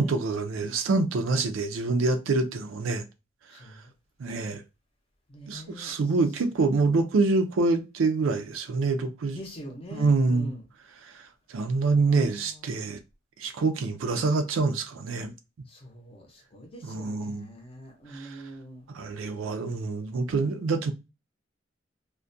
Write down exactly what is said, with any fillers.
とかがね、スタントなしで自分でやってるっていうのもね、そねう。す、ねすごい、結構もうろくじゅう超えてぐらいですよね、え。でろくじゅう、すようね。うん。ん。あんなにね、しあて、飛行機にぶら下がっちゃうんですからね。そう、すごいでうすよん。ね。うん。あれは、うん、本当に、だって